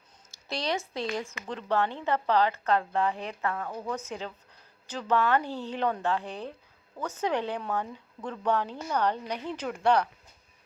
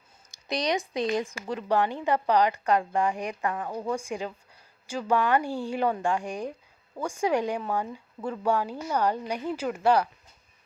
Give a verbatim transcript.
ਤੇਜ਼ ਤੇਜ਼ ਗੁਰਬਾਣੀ ਦਾ ਪਾਠ ਕਰਦਾ ਹੈ ਤਾਂ ਉਹ ਸਿਰਫ ਜ਼ੁਬਾਨ ਹੀ ਹਿਲਾਉਂਦਾ ਹੈ। ਉਸ ਵੇਲੇ ਮਨ ਗੁਰਬਾਣੀ ਨਾਲ ਨਹੀਂ ਜੁੜਦਾ।